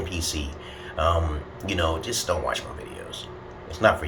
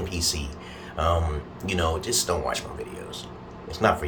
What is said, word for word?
P C. Um, you know, just don't watch my videos. It's not for